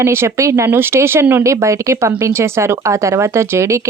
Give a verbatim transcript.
అని చెప్పి నన్ను స్టేషన్ నుండి బయటికి పంపించేశారు. ఆ తర్వాత జేడీకే